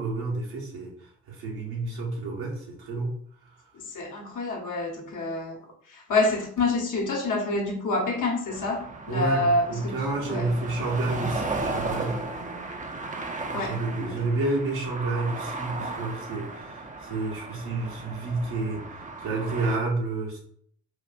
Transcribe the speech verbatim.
Oui, oui, en effet, c'est elle fait huit mille huit cents kilomètres, c'est très long. C'est incroyable, ouais. Donc, euh, ouais, c'est très majestueux. Toi, tu l'as fait du coup à Pékin, c'est ça? Ouais, La- Parce que tu... Pékin, j'avais ouais, fait Shanghai aussi, effectivement. ouais, J'avais j'avais bien aimé Shanghai aussi, parce que c'est, c'est, je trouve que c'est une, c'est une ville qui est, qui est agréable,